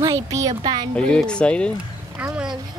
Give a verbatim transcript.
Might be a bamboo. Are you excited? I want